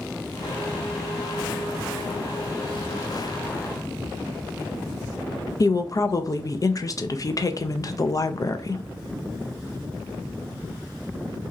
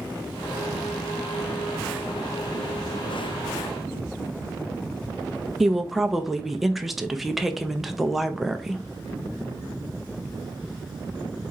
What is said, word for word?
He will probably be interested if you take him into the library.